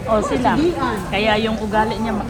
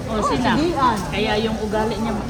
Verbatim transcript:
O sila. Kaya yung ugali niya